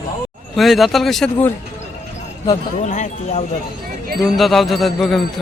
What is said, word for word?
होय दाताल कशात गोर दाता दोन आहेत दोन दात अवधात आहेत बघा मित्र.